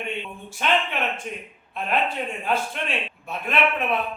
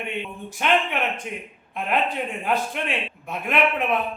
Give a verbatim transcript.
નુકસાનકારક છે. આ રાજ્ય અને રાષ્ટ્રને ભાગલા પડવા